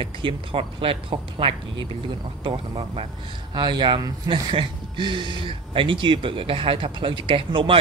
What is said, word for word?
เขียมถอดเพลทพกพลัดอย่างนี้เป็นเรื่องออโต้นะมองมาไอ้ไอ้นี่ชื่อแบบก็ให้ทับเพลิงจะแกะโน้ม